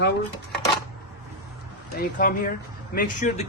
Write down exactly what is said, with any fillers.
Howard, and you come here, make sure the